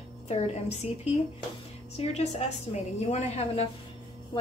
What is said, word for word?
third M C P. So you're just estimating. You want to have enough